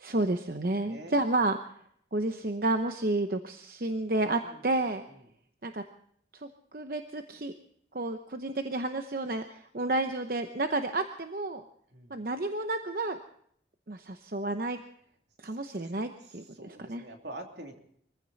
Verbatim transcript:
そうですよね。じゃあ、まあ、ご自身がもし独身であって、なんか特別きこう個人的に話すようなオンライン上で中であっても、ま、うん。何もなくは、ま、誘わないかもしれないっていうことですかね。そうですね、やっぱ会ってみ